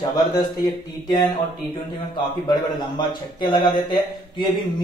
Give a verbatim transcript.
जबरदस्त है। ये टी टेन और टी ट्वेंटी में काफी बड़े बड़े लंबा छक्के लगा देते हैं। तो ये भी